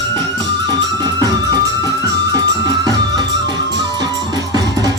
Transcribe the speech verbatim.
(no speech)